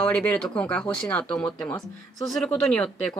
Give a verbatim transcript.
わりベルト今回欲しいなと思ってます。そうすることによってこ